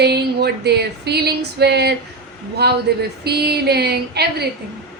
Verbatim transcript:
saying what their feelings were, how they were feeling, everything.